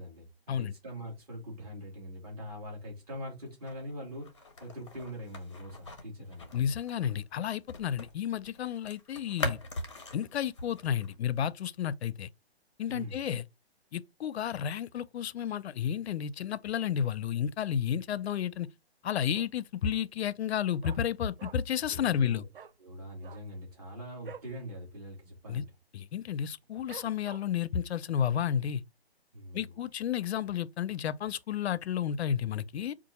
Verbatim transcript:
అండి. అవునండి. Extra marks for good hand writing అని చెప్పి. అంటే ఆహ్, వాళ్ళకి ఎక్స్‌ట్రా మార్క్స్ వచ్చినా గాని వాళ్ళు తృప్తిగా ఉండరేమో అండి బహుశా టీచర్ అంటే. నిజంగానండి. అలా అయిపోతున్నారండి. ఈ మధ్య కాలంలో అయితే ఈ ఇంకా ఎక్కువవుతున్నాయండి. మీరు బాగా చూస్తున్నట్టయితే. హ్మ్. ఏంటంటే ఎక్కువగా ర్యాంకుల కోసమే మాట్లా ఏంటండి చిన్న పిల్లలండి వాళ్ళు. ఇంకా ఆళ్ళు ఏం చేద్దాం ఏటని ఆళ్ళు ఐఐటీ, ట్రిపుల్ ఈకి ఏకంగా ఆళ్ళు ప్రిపేర్ అయిపో ప్రిపేర్ చేసేస్తున్నారు అయ్యో! వీళ్ళు. దేవుడా! నిజంగా అండి. చాలా ఒత్తిడండి అది పిల్లలకి ని చెప్పాలంటే. ఏంటండి స్కూలు సమయాల్లో నేర్పించాల్సినవి అవా అండి? హ్మ్. మీకు చిన్న ఎగ్జాంపుల్ చెప్తానండి. జపాన్ స్కూల్‌లో ఆటిల్లో ఉంటాయండి మనకి.